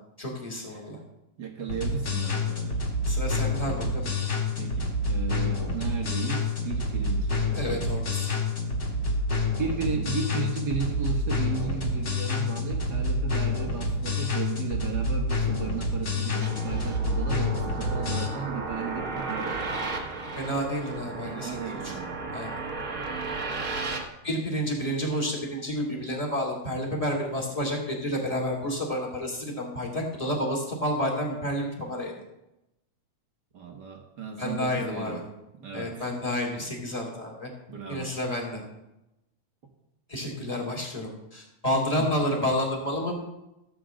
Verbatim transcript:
Çok iyisin valla. Yakalayabilirsin. Sıra sende bakalım. Peki. Ee, neredeyiz? Bir kelime. Evet oradasın. Bir, bir, bir kelime birinci buluşta birinci bilgilerine bağlayıp tarihte beraber basmada gözlüğüyle beraber bir sıfırına parasını paylaşmak olarak sıfırına zaten bir beraber. Fena değildin abi. Ben sen de geçiyorum. Bir pirinci birinci buluşta birinci gibi birbirlerine bağlı perlepe berberi bastı bacak bedriyle beraber Bursa barına parasız giden paytak budala babası topal baydan bir perle bir papara yedi. Valla ben, ben daha iyiydim abi. Evet. evet ben daha iyiydim. sekiz attı abi. Bravo. Yine sıra bende. Teşekkürler başlıyorum. Baldıran dalları ballandırmalı mı?